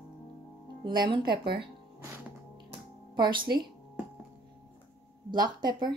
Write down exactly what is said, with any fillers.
lemon pepper, parsley, black pepper,